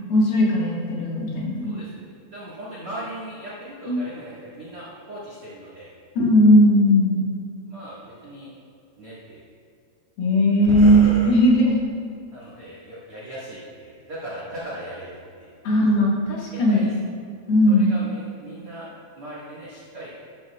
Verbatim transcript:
面白いからやってるみたいな。そうです。でもほんとに周りにやってる人が誰もいなくて、みんな放置してるので。うんうんうん。まあ、別にねってへえ。なので、よやりやすいっていう、だからだからやれるっていう。ああ、ま、確かに。やっぱり、うん。それがみみんな周りでね、しっかり